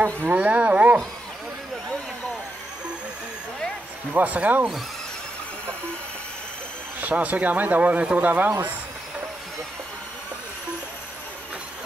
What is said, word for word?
Åh! Il va se rendre. Chanceux quand même d'avoir un tour d'avance.